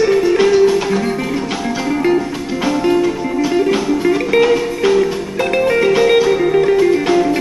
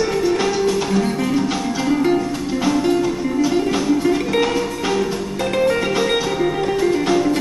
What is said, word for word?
(no speech)